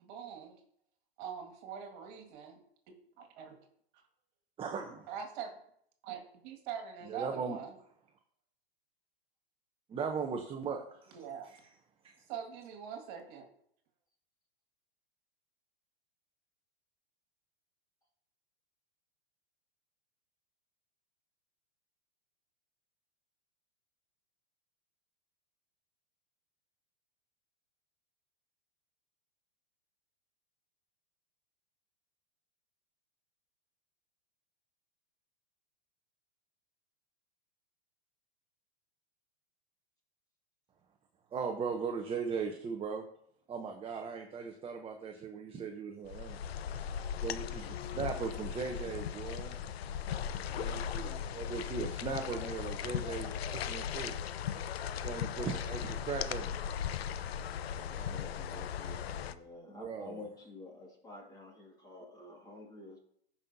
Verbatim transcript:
boomed, um, for whatever reason. Or I started, like, he started another yeah, that one, one. That one was too much. Yeah. So give me one second. Oh, bro, go to J J's too, bro. Oh my God, I ain't. I just thought about that shit when you said you was in Atlanta. Go get you some snapper from J J's, boy. Go get you a snapper, nigga, like J J's chicken and fish. Trying to put some extra crack in it. I, I went to uh, a spot down here called uh, Hungry as